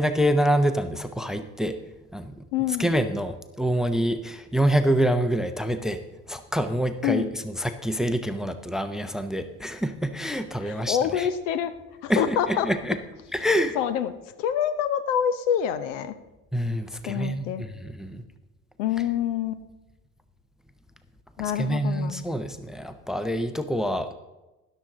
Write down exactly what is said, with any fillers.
だけ並んでたんでそこ入ってあのつけ麺の大盛り よんひゃくグラム ぐらい食べて、そっからもう一回そのさっき整理券もらったラーメン屋さんで食べましたね。大食いしてるそうでもつけ麺がまた美味しいよね。うんつけ麺うん、うんつけ麺そうですね。やっぱあれいいとこは